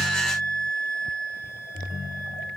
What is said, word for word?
(no speech)